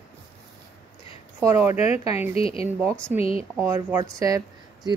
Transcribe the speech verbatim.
For order, kindly inbox me or WhatsApp